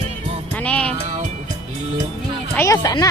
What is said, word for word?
Ane. Ayo sana.